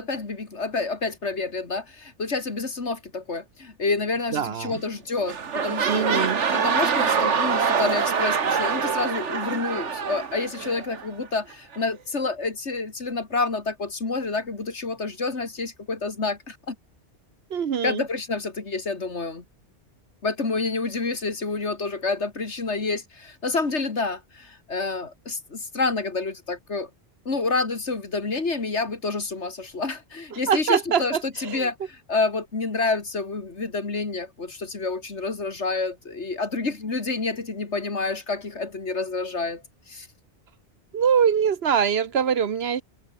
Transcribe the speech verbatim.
Опять Бибик, опять, опять проверит, да? Получается, без остановки такое. И, наверное, все-таки Да. чего-то ждет. Потому что, ну, может быть, что, ну, что Алиэкспресс пришел, ну, ты сразу вернусь. А, а если человек так как будто на цело, э, те- целенаправно так вот смотрит, да, как будто чего-то ждет, значит, есть какой-то знак. Какая-то Мгм. причина все-таки есть, я думаю. Поэтому я не удивлюсь, если у него тоже какая-то причина есть. На самом деле, да. Э, с- странно, когда люди так, э, ну, радуются уведомлениями, я бы тоже с ума сошла. Если еще что-то, что тебе э, вот не нравится в уведомлениях, вот что тебя очень раздражает, и, а других людей нет, и ты не понимаешь, как их это не раздражает. Ну, не знаю, я же говорю, у меня